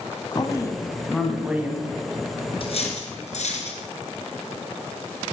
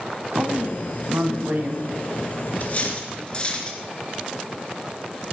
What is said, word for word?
Oh, monthly.